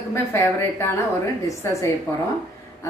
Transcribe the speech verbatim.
ஃபேவரட்டான ஒரு டிஷ் தான் செய்ய போறோம்.